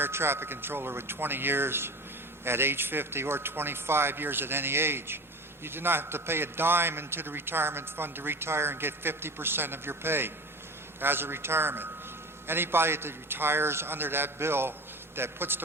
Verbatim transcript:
air traffic controller with twenty years at age fifty or twenty-five years at any age. You do not have to pay a dime into the retirement fund to retire and get fifty percent of your pay as a retirement. Anybody that retires under that bill that puts the